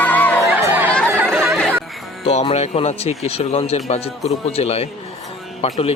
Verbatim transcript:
তো আমরা এখন আছি কিশোরগঞ্জের বাজিতপুর উপজেলায় পাটুলি